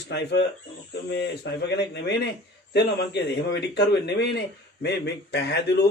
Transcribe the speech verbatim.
Sniper මේ sniper කෙනෙක් නෙමෙයිනේ. තේරෙනවද මං කියන්නේ? එහෙම වෙඩික් කරුවෙක් නෙමෙයිනේ. මේ මේ පැහැදිලිව